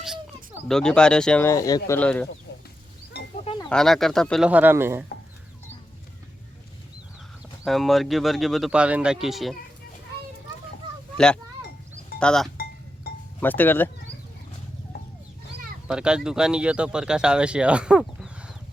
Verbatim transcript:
Doggy પાડ્યો છે અમે, એક પેલો રહ્યો. આના કરતા પેલો હરામી હે. મરઘી બરગી બધું પાડીને રાખ્યું છે. લે દાદા મસ્તી કર દે. પ્રકાશ દુકાને ગયો તો પ્રકાશ આવે છે.